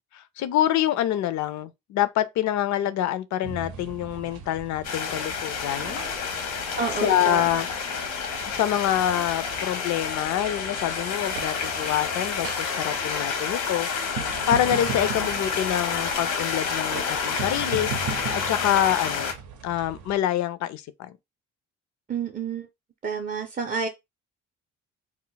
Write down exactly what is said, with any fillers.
Siguro yung ano na lang, dapat pinangangalagaan pa rin natin yung mental nating kalusugan. Sa Oo. sa mga problema, yun nga sabi mo wag nating iwasan bagkus harapin natin ito, para na rin sa ikabubuti ng pag-unlad ng ating sarili at saka ano, um, malayang kaisipan. Mm, tama sang-ay